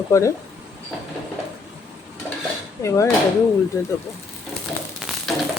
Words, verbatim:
করে এবার এটাকে উল্টে দেবো।